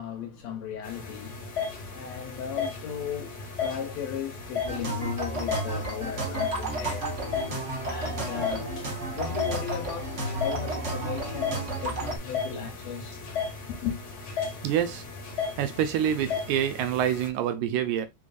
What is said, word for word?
uh, with some reality, and also writers that will improve with the internet. And uh, don't you worry about all the information that they will access. Yes, especially with A I analyzing our behavior.